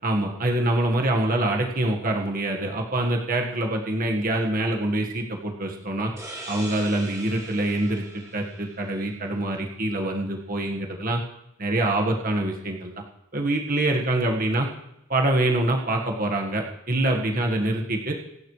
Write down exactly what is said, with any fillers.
ஆமா. அது நம்மள மாரி அவங்களால அடக்கியும் உட்கார முடியாது. அப்ப அந்த தியேட்டர்ல பார்த்தீங்கன்னா, எங்கேயாவது மேல கொண்டு போய் சீட்ட போட்டு வச்சுட்டோம்னா, அவங்க அதுல அந்த இருட்டுல எந்திரிச்சு தட்டு, தடவி, தடுமாறி கீழ வந்து போய்ங்கிறதெல்லாம் நெறைய ஆபத்தான விஷயங்கள் தான். இப்ப வீட்டிலேயே இருக்காங்க அப்படின்னா, படம் வேணும்னா பார்க்க போறாங்க. இல்ல அப்படின்னா அத நிறுத்திட்டு